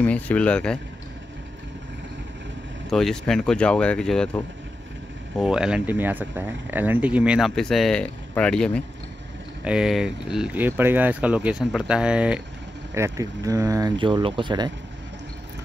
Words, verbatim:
में civil work है, तो जिस फ्रेंड को जॉब वगैरह की ज़रूरत हो वो एल एन टी में आ सकता है। एल एन टी की मेन ऑफिस है पराड़िया में। ए, ये पड़ेगा, इसका लोकेशन पड़ता है इलेक्ट्रिक जो लोको साइड है